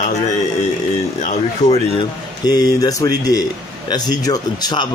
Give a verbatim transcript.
I was, and, and I was recording him. He, that's what he did. That's he dropped the chop.